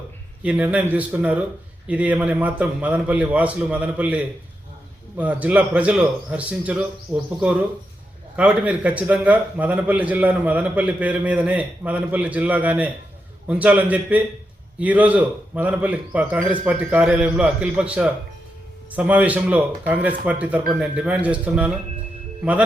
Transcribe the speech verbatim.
ఈ నిర్ణయం తీసుకున్నారు. ఇది ఏమని మాత్రం మదనపల్లి వాసులు, మదనపల్లి జిల్లా ప్రజలు హర్షించరు, ఒప్పుకోరు. కాబట్టి మీరు ఖచ్చితంగా మదనపల్లి జిల్లాను మదనపల్లి పేరు మీదనే మదనపల్లి జిల్లాగానే ఉంచాలని చెప్పి ఈరోజు మదనపల్లి కాంగ్రెస్ పార్టీ కార్యాలయంలో అఖిలపక్ష సమావేశంలో కాంగ్రెస్ పార్టీ తరఫున నేను డిమాండ్ చేస్తున్నాను. మదన